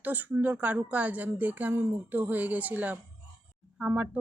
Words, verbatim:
এত সুন্দর কারুকাজ আমি দেখে আমি মুগ্ধ হয়ে গেছিলাম। আমার তো